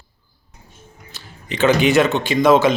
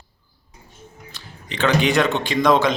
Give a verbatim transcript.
ఇక్కడ గీజర్కు కింద ఒక